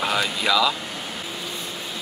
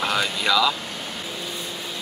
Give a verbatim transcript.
Äh, ja.